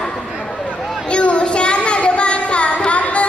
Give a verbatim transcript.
อยู่ชั้นอนุบาลสามทับหนึ่ง